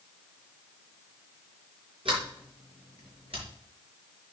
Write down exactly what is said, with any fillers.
(no speech)